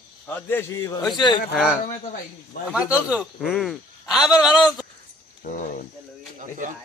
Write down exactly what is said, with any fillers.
আমার তো হুম আবার ভালো